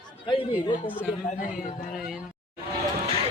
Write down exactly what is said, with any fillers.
Kay ini,